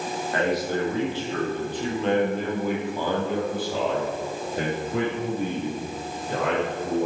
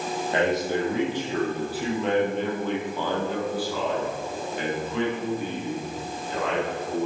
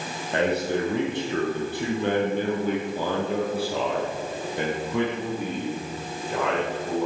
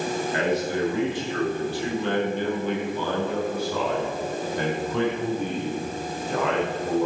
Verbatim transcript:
As they reached her, the two men nimbly climbed up the side, and quick indeed dived below.